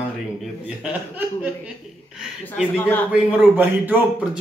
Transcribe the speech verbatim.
Ringgit ya. Intinya aku pengen merubah hidup.